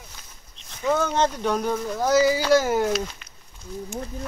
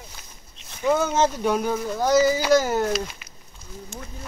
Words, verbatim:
Oh, ngati dondo. Ai ile.